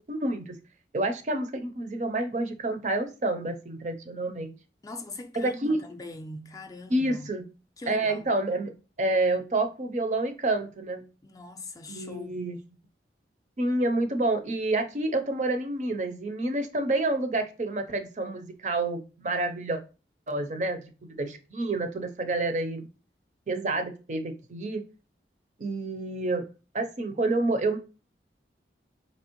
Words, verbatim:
com muitos. Eu acho que a música que, inclusive, eu mais gosto de cantar é o samba, assim, tradicionalmente. Nossa, você Mas canta aqui, também. Caramba. isso. Que É, legal. então, é- é, eu toco violão e canto, né? Nossa, show. E sim, é muito bom. E aqui eu tô morando em Minas, e Minas também é um lugar que tem uma tradição musical maravilhosa, né? De Clube da Esquina, toda essa galera aí pesada que teve aqui. E assim, quando eu, mo- eu